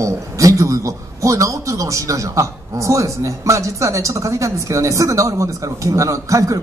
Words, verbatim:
元気よく声治ってるかもしれないじゃん。あ、うん、そうですね。まあ実はねちょっと風邪ひいたんですけどね、すぐ治るもんですから、うん、あの回復力